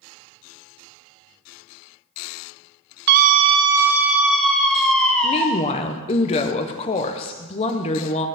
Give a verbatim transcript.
Meanwhile, Udo, of course, blundered along.